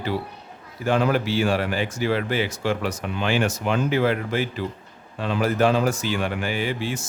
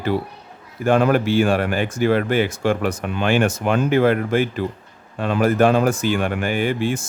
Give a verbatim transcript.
To. ഇതാണ് നമ്മൾ B എന്ന് പറയുന്നത്. X divide by X square plus one minus one divided by two. നമ്മൾ ഇതാണ് നമ്മൾ സി എന്ന് പറയുന്നത്. A B